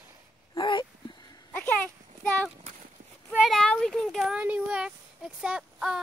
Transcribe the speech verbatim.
All right. Okay, so spread out. We can go anywhere except. Uh,